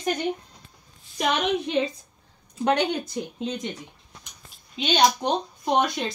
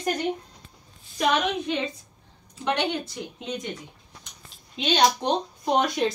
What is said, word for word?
से जी चारों ही शेड्स बड़े ही अच्छे। लीजिए जी, ये आपको फोर शेड्स